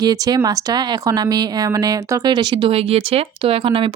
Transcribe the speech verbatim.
গিয়েছে মাছটা। এখন আমি মানে তরকারিটা সিদ্ধ হয়ে গিয়েছে, তো এখন আমি